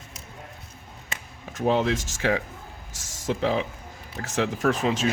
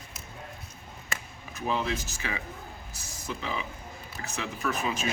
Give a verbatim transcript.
After a while, these just kind of slip out. Like I said, the first ones usually